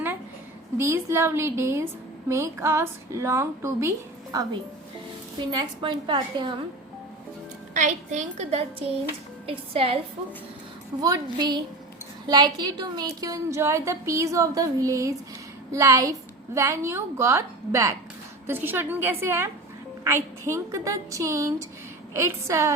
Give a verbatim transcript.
These lovely days make us long to be away. फिर next point पे आते हैं हम. I think the change itself would be likely to make you enjoy the peace of the village life when you got back. तो इसकी shorten कैसे है? I think the change itself